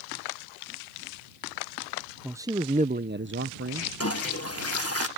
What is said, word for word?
While he was nibbling at his offering,